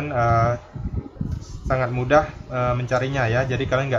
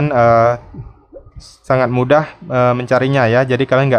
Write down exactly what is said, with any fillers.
uh, sangat mudah uh, mencarinya ya. Jadi kalian nggak